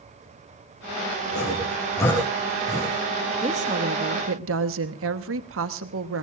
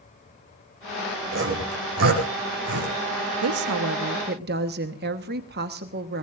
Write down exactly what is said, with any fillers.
This, however, it does in every possible